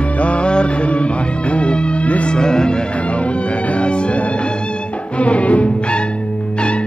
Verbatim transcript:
يا أرض المحبوب لسنا موتنا سلام.